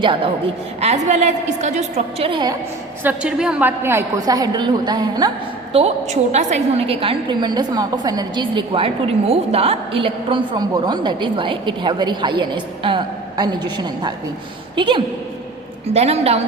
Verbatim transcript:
ज़्यादा होगी। As well as इसका जो स्ट्रक्चर है, स्ट्रक्चर भी हम बात करें आइकोसाहेड्रल होता है ना, तो छोटा साइज होने के कारण tremendous amount of energy is required to remove the electron from boron, that is why it have very high ionization enthalpy. ठीक है, देन हम डाउन